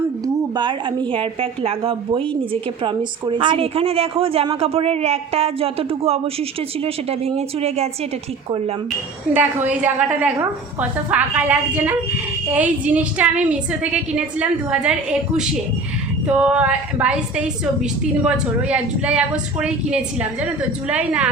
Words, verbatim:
দুবার আমি hair pack লাগাবোই নিজেকে প্রমিস করেছি। আর এখানে দেখো জামা কাপড়ের র্যাকটা যতটুকু অবশিষ্ট ছিল সেটা ভেঙে চুরে গেছে, এটা ঠিক করলাম। দেখো এই জায়গাটা দেখো কত ফাঁকা লাগছে না। এই জিনিসটা আমি মিশো থেকে কিনেছিলাম দু হাজার একুশে, তো বাইশ তেইশ চব্বিশ তিন বছর ওই এক জুলাই আগস্ট করেই কিনেছিলাম, জানো তো, জুলাই না